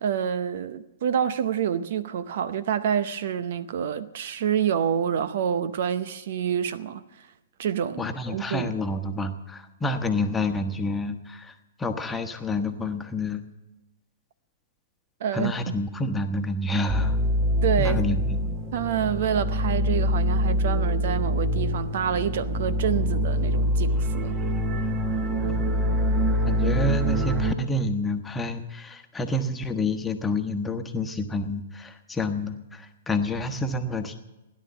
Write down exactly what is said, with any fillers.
呃，不知道是不是有据可考，就大概是那个蚩尤，然后颛顼什么这哇，种那也太都会。老了吧！那个年代感觉要拍出来的话，可能可能呃，还挺困难的感觉。那个对，年代，他们为了拍这个，好像还专门在某个地方搭了一整个镇子的那种景色。感觉那些拍电影的、拍拍电视剧的一些导演都挺喜欢这样的，感觉还是真的挺